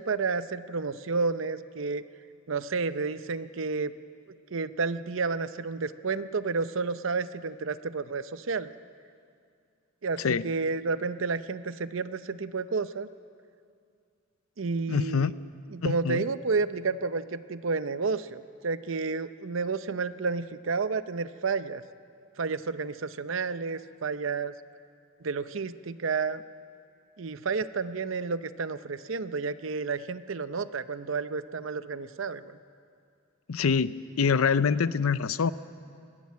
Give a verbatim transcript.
para hacer promociones, que, no sé, te dicen que, que tal día van a hacer un descuento, pero solo sabes si te enteraste por redes sociales. Y así Sí. que de repente la gente se pierde ese tipo de cosas. Ujú, Y, y como te ujú. digo, puede aplicar para cualquier tipo de negocio, ya que un negocio mal planificado va a tener fallas, fallas organizacionales, fallas de logística y fallas también en lo que están ofreciendo, ya que la gente lo nota cuando algo está mal organizado igual. Sí, y realmente tienes razón.